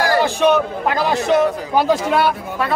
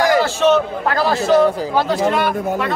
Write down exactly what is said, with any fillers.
পাঁচশো টাকা পাঁচশো পঞ্চাশ টাকা